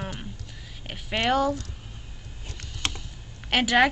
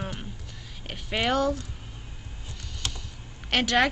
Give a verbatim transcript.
Um, it failed. And I